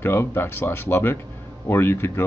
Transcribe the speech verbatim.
gov backslash Lubbock, or you could go